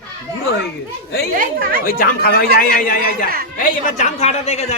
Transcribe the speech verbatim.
বুড়ো হয়ে গেছে। এই ওই জাম খাওয়া, এই এই এই এই এই এবার জাম খাওয়াটা দেখে যায়।